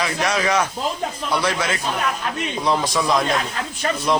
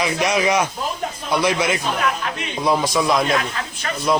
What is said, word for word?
دغدغه. الله يبارك لك. اللهم صل على النبي. اللهم